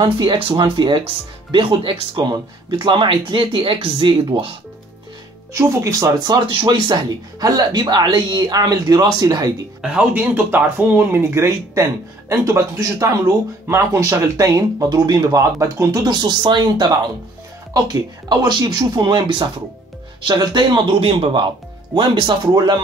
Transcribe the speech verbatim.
هون في اكس وهون في اكس، باخد اكس كومون بيطلع معي ثلاثة اكس زائد واحد. شوفوا كيف صارت، صارت شوي سهله. هلا بيبقى علي اعمل دراسه لهيدي، هودي انتم بتعرفون من جريد عشرة. انتم بدكم تيجوا تعملوا معكم شغلتين مضروبين ببعض، بدكم تدرسوا الساين تبعهم. اوكي، اول شيء بشوفهم وين بيسافروا، شغلتين مضروبين ببعض وين بيسافروا؟ لما